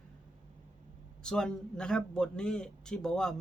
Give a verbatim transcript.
ส่วนนะครับบทนี้ที่บอกว่า